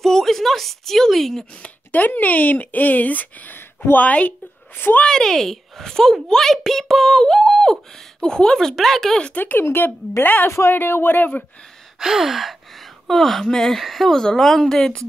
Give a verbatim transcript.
vote is not stealing. The name is White Friday for white people. Woo! Whoever's black, they can get Black Friday or whatever. Oh man, it was a long day today.